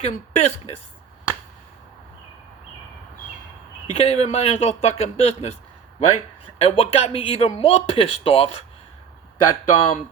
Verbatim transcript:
fucking business. He can't even mind his own fucking business, right? And what got me even more pissed off, that um